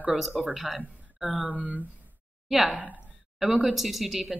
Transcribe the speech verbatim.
grows over time. Um, yeah, I won't go too, too deep into